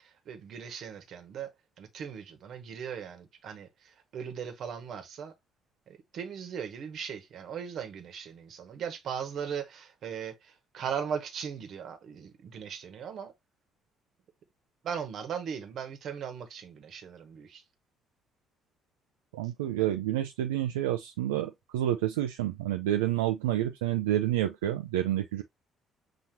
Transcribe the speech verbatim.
Ve güneşlenirken de hani tüm vücuduna giriyor yani. Hani ölü deri falan varsa e, temizliyor gibi bir şey. Yani o yüzden güneşleniyor insanlar. Gerçi bazıları e, kararmak için giriyor, e, güneşleniyor ama ben onlardan değilim. Ben vitamin almak için güneşlenirim büyük. Kanka ya güneş dediğin şey aslında kızılötesi ışın. Hani derinin altına girip senin derini yakıyor. Derindeki